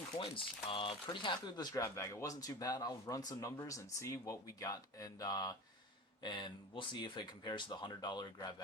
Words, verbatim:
coins. Uh, pretty happy with this grab bag. It wasn't too bad. I'll run some numbers and see what we got, and uh, and we'll see if it compares to the one hundred dollar grab bag.